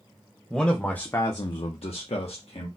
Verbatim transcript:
One of my spasms of disgust came